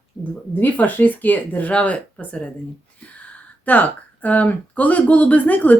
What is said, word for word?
Дві фашистські держави посередині. Так, коли голуби зникли,